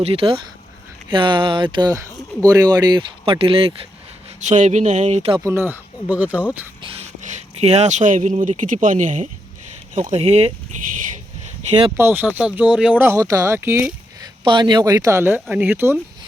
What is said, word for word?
तिथं ह्या इथं गोरेवाडी पाटील एक सोयाबीन आहे. इथं आपण बघत आहोत की ह्या सोयाबीनमध्ये किती पाणी आहे. हो का, हे ह्या पावसाचा जोर एवढा होता की पाणी हो का इथं आलं आणि इथून